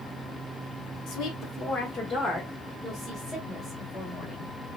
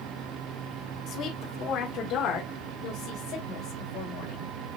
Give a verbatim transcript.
Sweep the floor after dark, you'll see sickness before morning.